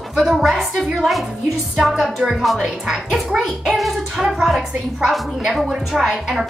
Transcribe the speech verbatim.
for the rest of your life if you just stock up during holiday time. It's great, and there's a ton of products that you probably never would have tried and are